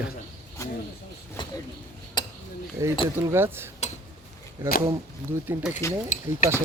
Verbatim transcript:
এই তেঁতুল গাছ এরকম দুই তিনটা কিনে এই পাশে